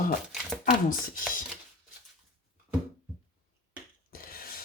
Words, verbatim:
avancer.